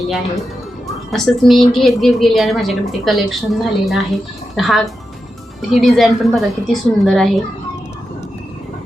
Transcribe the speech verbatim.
आहे. असंच मी घेत घेत गेले आणि माझ्याकडे ते कलेक्शन झालेलं आहे. तर हा ही डिझाईन पण बघा किती सुंदर आहे.